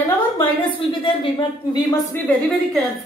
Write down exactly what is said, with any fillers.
Whenever minus will be there, we must, we must be very, very careful.